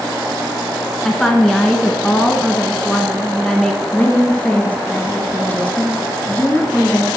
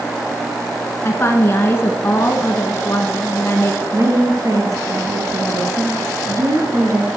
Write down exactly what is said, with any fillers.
I find the eyes of all others water, and I make little prayers for you, generation. Little prayers